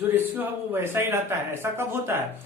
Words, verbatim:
जो रेशियो है वो वैसा ही रहता है। ऐसा कब होता है?